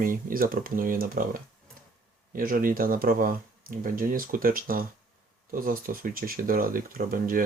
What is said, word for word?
i zaproponuję naprawę. Jeżeli ta naprawa będzie nieskuteczna, to zastosujcie się do rady, która będzie